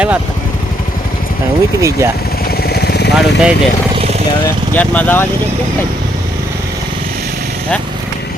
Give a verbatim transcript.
આવ્યા હતા ઉતરી ગયા ભાડું થઈ જાય હવે યાદમાં જવા દીધી કેમ થાય હે